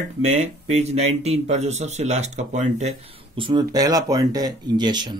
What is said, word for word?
में page nineteen पर जो सबसे लास्ट का पॉइंट है उसमें पहला पॉइंट है इंजेक्शन।